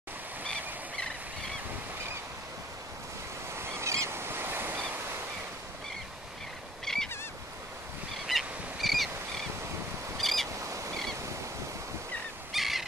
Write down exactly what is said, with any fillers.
(no speech)